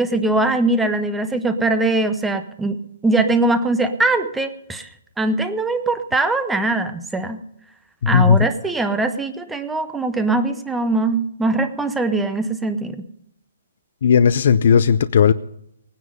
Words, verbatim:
qué sé yo, ay, mira, la nevera se echó a perder, o sea, mm, ya tengo más conciencia. Antes, pf, antes no me importaba nada, o sea, ahora sí, ahora sí yo tengo como que más visión, más, más responsabilidad en ese sentido. Y en ese sentido siento que va el